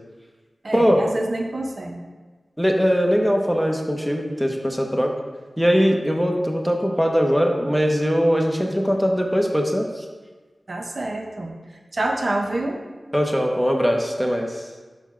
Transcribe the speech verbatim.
É, Pô, às vezes nem consegue. le- é legal falar isso contigo, ter tipo essa troca. E aí, eu vou, eu vou estar ocupado agora, mas eu, a gente entra em contato depois, pode ser? Tá certo. Tchau, tchau, viu? Tchau, tchau. Um abraço. Até mais.